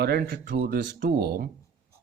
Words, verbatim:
current through this two ohm